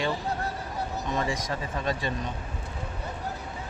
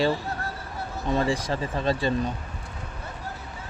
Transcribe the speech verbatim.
আমাদের সাথে থাকার জন্য।